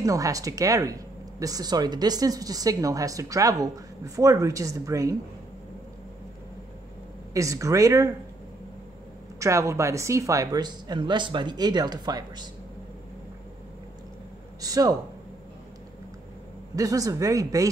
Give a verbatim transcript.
signal has to carry, this is sorry, the distance which a signal has to travel before it reaches the brain is greater traveled by the C fibers and less by the A delta fibers. So, this was a very basic